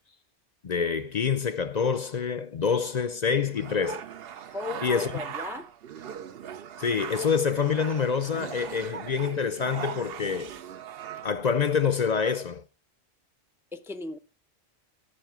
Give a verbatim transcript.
de quince, catorce, doce, seis y tres. Y eso, ¿verdad? sí, eso de ser familia numerosa es, es bien interesante porque actualmente no se da eso. Es que ningún